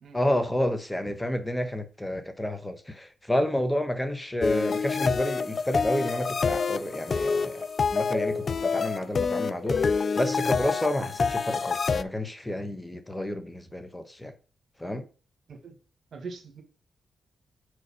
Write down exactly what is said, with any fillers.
آه خالص، يعني فاهم الدنيا كانت كانت رايحة خالص، فالموضوع ما كانش ما كانش بالنسبة لي مختلف أوي، لإن أنا كنت ع يعني عامةً يعني كنت باتعامل مع دول وباتعامل مع دول، بس كدراسة ما حسيتش بفرق خالص، يعني ما كانش في أي تغيُّر بالنسبة لي خالص يعني، فاهم؟ ما فيش